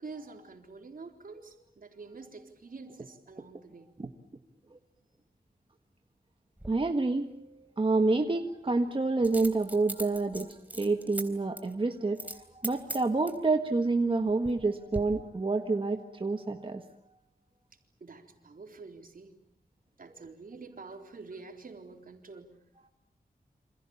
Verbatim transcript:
focus on controlling outcomes that we missed experiences along the way. I agree. Uh, maybe control isn't about the dictating uh, every step, but about uh, choosing uh, how we respond, what life throws at us. That's powerful, you see. That's a really powerful reaction over control.